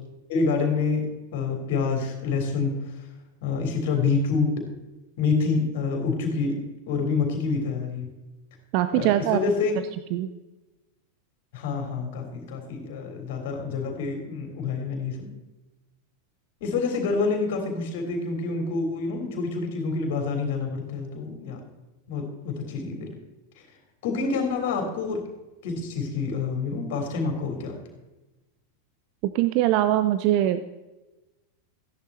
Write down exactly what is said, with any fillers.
मेरे गार्डन में अ, प्याज़, लहसुन अ, इसी तरह बीटरूट, मेथी अ, उग चुकी है और अभी मक्की की भी तैयारी है। काफ़ी अ, इस ज़्यादा आप वजह से कर चुकी हैं। हाँ, हाँ, काफ़ी काफ़ी अ, ज़्यादा जगह पे उम, उगाया है मैंने ये सब। इस वजह से घर वाले भी काफ़ी खुश रहते हैं क्योंकि उनको यू नो छोटी-छोटी चीज़ों के लिए बाज़ार नहीं जाना पड़ता है, तो या बहुत बहुत अच्छी चीज़ है ये। कुकिंग के अलावा आपको और किस चीज़ की अ, यू नो पास टाइम आपका और क्या होता है? कुकिंग के अलावा मुझे